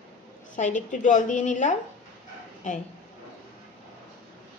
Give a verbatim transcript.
সাইডে একটু জল দিয়ে নিলাম। এই